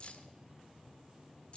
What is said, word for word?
(no speech)